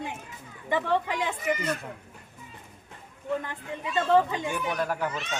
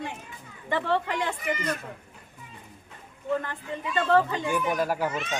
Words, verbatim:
नाही, दबाव खाली असतात लोक, कोण असतील ते दबाव खाली बोलायला घाबरतात.